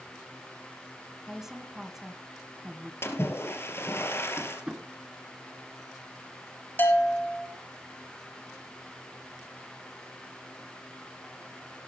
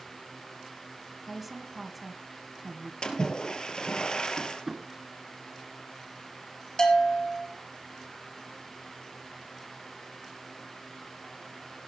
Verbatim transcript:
Hazel Potter Henry.